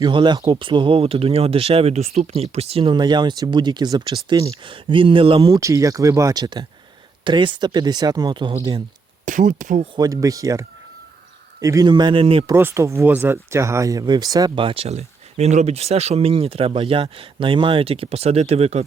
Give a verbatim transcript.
його легко обслуговувати, до нього дешеві, доступні і постійно в наявності будь-які запчастини. Він не ламучий, як ви бачите. триста п'ятдесят мотогодин. Тьфу-тьфу, хоч би хер. І він в мене не просто воза тягає, ви все бачили. Він робить все, що мені треба. Я наймаю тільки посадити,